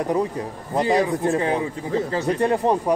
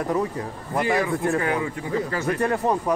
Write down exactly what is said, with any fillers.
Руки, хватает за телефон. Руки. Ну, за телефон хватает.